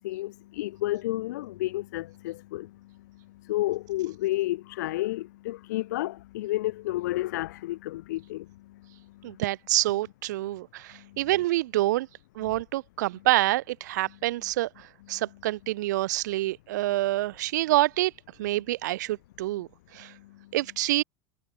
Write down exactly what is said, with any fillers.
seems equal to you know being successful. So we try to keep up even if nobody is actually competing. That's so true. Even we don't want to compare, it happens uh, subcontinuously. Uh, she got it, maybe I should too. If she